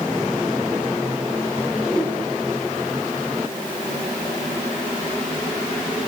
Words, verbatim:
(no speech)